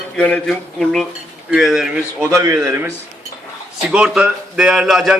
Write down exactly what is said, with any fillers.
Yönetim kurulu üyelerimiz, oda üyelerimiz, sigorta değerli acent